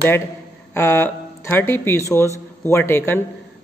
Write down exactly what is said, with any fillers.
that uh, thirty pesos were taken